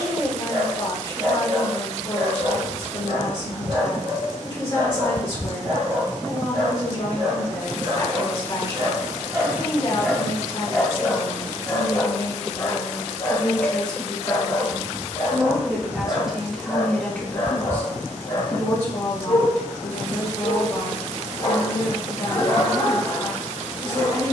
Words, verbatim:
Outside the square, and while I was enjoying the day for his fashion, I came down and he had that song, and the only the new place would be found. The moment we had ascertained how he had entered the house, the doors were all locked, the windows were all locked, and the windows were down.